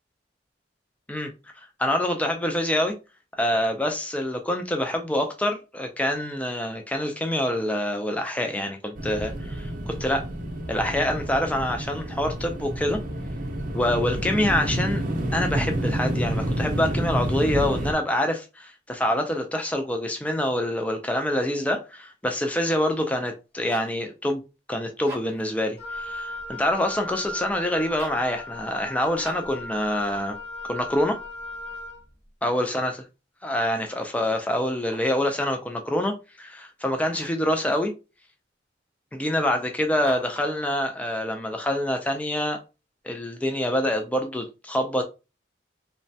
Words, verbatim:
امم انا برضه كنت بحب الفيزياء قوي. آه بس اللي كنت بحبه اكتر كان آه كان الكيمياء وال- والاحياء. يعني كنت كنت لا، الاحياء انت عارف انا عشان حوار طب وكده، و- والكيمياء عشان انا بحب الحاجات دي. يعني بقى كنت احب بقى الكيمياء العضويه، وان انا ابقى عارف التفاعلات اللي بتحصل جوه جسمنا وال... والكلام اللذيذ ده. بس الفيزياء برضو كانت يعني توب، كانت توب بالنسبه لي. انت عارف اصلا قصه ثانوي دي غريبه قوي معايا. احنا احنا اول سنه كنا كنا كورونا. اول سنه آه، يعني في, في, في اول اللي هي اولى ثانوي كنا كورونا، فما كانش في دراسه قوي. جينا بعد كده دخلنا، آه، لما دخلنا تانية الدنيا بدأت برضو تخبط